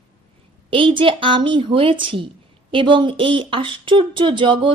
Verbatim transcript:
এই যে আমি হয়েছি এবং এই আশ্চর্য জগৎ